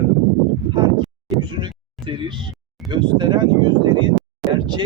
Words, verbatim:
Her yüzünü gösterir. Gösteren yüzlerin gerçek